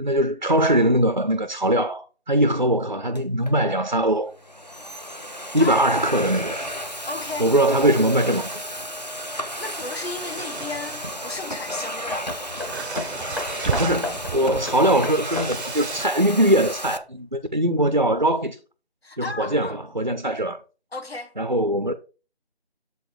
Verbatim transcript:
那就是超市里的那个那个草料，它一盒我靠，它能卖两三欧，一百二十克的那个。Okay. 我不知道它为什么卖这么贵。那可能是因为那边不盛产香料。不是，我草料是是那个就是菜绿绿叶的菜，英国叫 rocket， 就是火箭嘛，火箭菜是吧 ？OK。然后我们